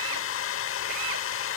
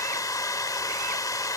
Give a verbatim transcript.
(no speech)